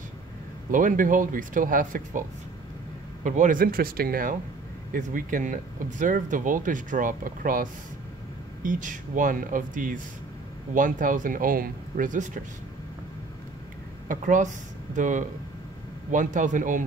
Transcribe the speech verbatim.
Lo and behold, we still have six volts. But what is interesting now is we can observe the voltage drop across each one of these one thousand ohm resistors. Across the one thousand ohm